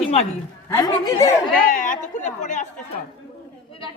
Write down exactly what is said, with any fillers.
মাগি এতক্ষণে পরে আসতে সব